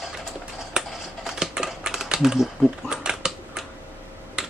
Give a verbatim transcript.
Buk-buk.